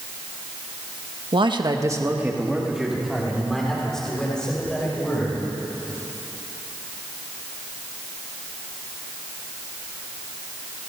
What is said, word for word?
Why should I dislocate the work of your department in my efforts to win a sympathetic word?